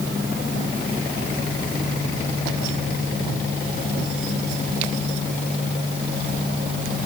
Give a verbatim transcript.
(no speech)